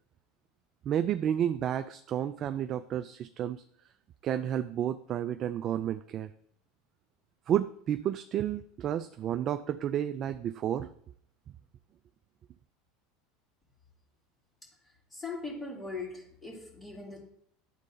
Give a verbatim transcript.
Maybe bringing back strong family doctor systems can help both private and government care. Would people still trust one doctor today like before? Some people would if given the